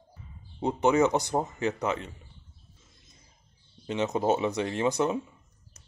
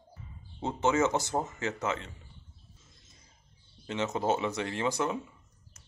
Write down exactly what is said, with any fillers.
والطريقة الأسرع هي التعقيم. بناخد عقلة زي دي مثلا